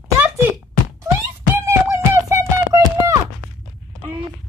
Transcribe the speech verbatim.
That's it. Please give me a wing. I said that right now.